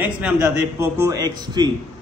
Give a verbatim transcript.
Next में हम जाते हैं पोको एक्स थ्री।